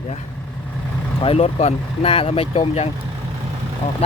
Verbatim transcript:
เดี๋ยวถอยรถก่อนหน้าทำไมจมยังออกได้